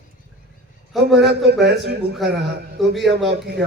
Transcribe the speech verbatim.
हमारा तो भैंस भी भूखा रहा तो भी हम आपकी